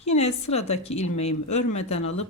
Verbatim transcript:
Yine sıradaki ilmeğimi örmeden alıp